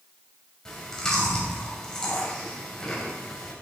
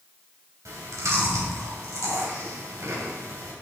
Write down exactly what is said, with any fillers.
(no speech)